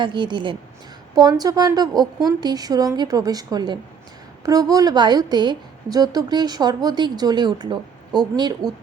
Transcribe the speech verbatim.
লাগিয়ে দিলেন। পঞ্চপাণ্ডব ও কুন্তী সুরঙ্গে প্রবেশ করলেন। প্রবল বায়ুতে জতুগৃহ সর্বদিক জ্বলে উঠল। অগ্নির